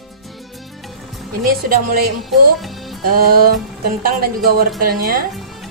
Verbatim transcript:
Ini sudah mulai empuk uh, kentang dan juga wortelnya.